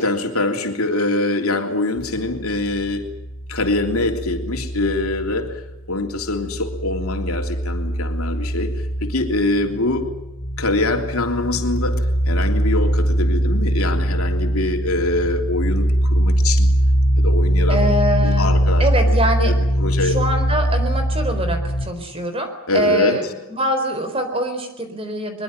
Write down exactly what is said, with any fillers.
Yani süpermiş çünkü, eee, yani oyun senin, eee, kariyerine etki etmiş, eee, ve oyun tasarımcısı olman gerçekten mükemmel bir şey. Peki, eee, bu kariyer planlamasında herhangi bir yol kat edebildin mi? Yani herhangi bir, eee, oyun kurmak için ya da oyun yaratmak için Eee, arka evet, yani bir proje. şu anda animatör olarak çalışıyorum. Eee, Evet. bazı ufak oyun şirketleri ya da